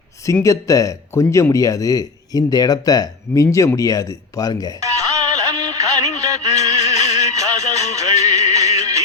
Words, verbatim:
சிங்கத்தை கொஞ்ச முடியாது, இந்த இடத்த மிஞ்ச முடியாது. பாருங்க.